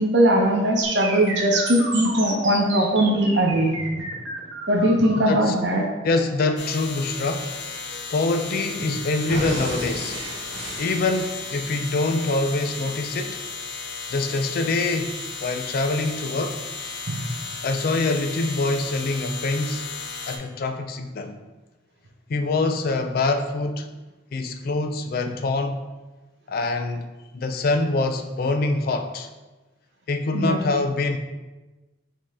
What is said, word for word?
people around us struggle just to eat on one proper meal a day. What do you think about That's that? yes, that's true, Bushra. Poverty is everywhere nowadays. Even if we don't always notice it. Just yesterday, while traveling to work, I saw a little boy selling a pens at a traffic signal. He was uh, barefoot, his clothes were torn, and the sun was burning hot. He could not Yeah. have been